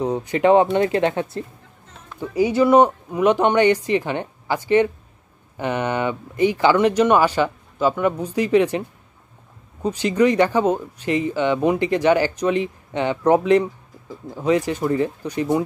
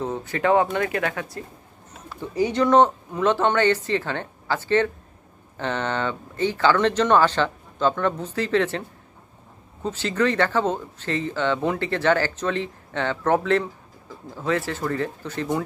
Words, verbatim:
তো সেটাও আপনাদেরকে দেখাচ্ছি। তো এই জন্য মূলত আমরা এসছি এখানে আজকের এই কারণের জন্য আসা। তো আপনারা বুঝতেই পেরেছেন, খুব শীঘ্রই দেখাবো সেই বোনটিকে যার অ্যাকচুয়ালি প্রবলেম হয়েছে শরীরে। তো সেই বোন